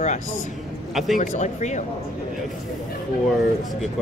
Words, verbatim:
For us. I think. What's it like for you? For, that's a good question.